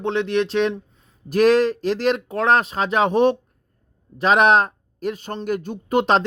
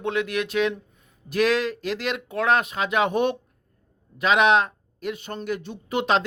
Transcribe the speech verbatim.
বলে দিয়েছেন যে এদের কড়া সাজা হোক, যারা এর সঙ্গে যুক্ত তাদের